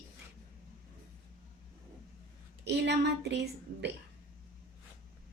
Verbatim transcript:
y la matriz B.